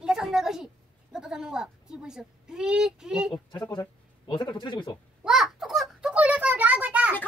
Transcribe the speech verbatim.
이게 섞는 것이. 이것도 섞는 거야. 지고 있어. 어, 어, 잘 섞어 잘. 어, 색깔 더 진해지고 있어. 와, 초코 초콜릿 하고 있다.